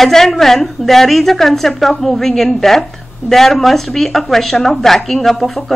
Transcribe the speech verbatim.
As and when there is a concept of moving in depth, there must be a question of backing up of a